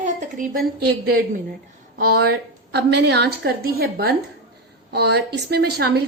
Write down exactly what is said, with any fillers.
है तकरीबन एक डेढ़ मिनट। और अब मैंने आंच कर दी है बंद और इसमें मैं शामिल